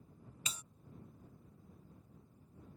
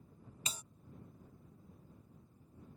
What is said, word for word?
(no speech)